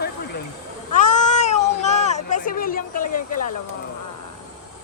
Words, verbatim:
Ay, oo nga. Pero si William talaga yung kilala mo.